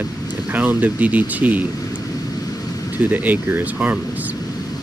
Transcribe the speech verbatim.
A pound of D D T to the acre is harmless.